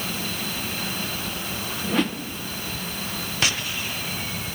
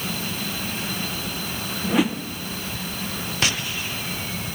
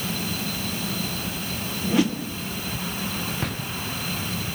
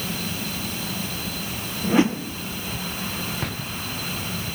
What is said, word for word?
(no speech)